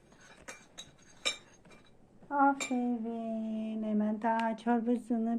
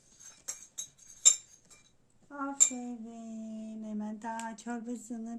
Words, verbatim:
Aferin. Hemen daha çorbasını